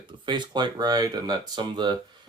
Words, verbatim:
the face quite right, and that some of the